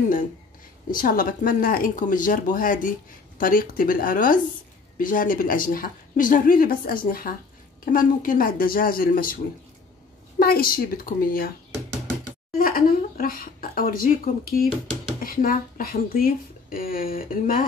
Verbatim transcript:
ان شاء الله بتمنى انكم تجربوا هذه طريقتي بالارز بجانب الاجنحه. مش ضروري بس اجنحه، كمان ممكن مع الدجاج المشوي، مع اي شيء بدكم اياه. لا انا راح اورجيكم كيف احنا راح نضيف الماء